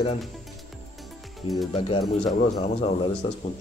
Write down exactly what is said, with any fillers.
y les va a quedar muy sabrosa. Vamos a doblar estas puntitas.